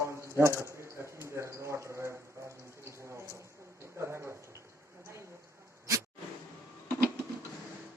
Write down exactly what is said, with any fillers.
No.